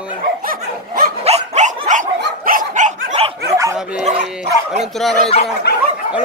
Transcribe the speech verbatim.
Udah sabi. Alin turun, alin turun.